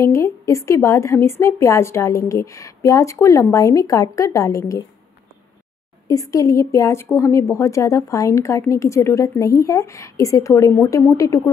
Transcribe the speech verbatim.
डालेंगे। इसके बाद हम इसमें प्याज डालेंगे। प्याज को लंबाई में काट कर डालेंगे। इसके लिए प्याज को हमें बहुत ज़्यादा फाइन काटने की ज़रूरत नहीं है, इसे थोड़े मोटे मोटे टुकड़ों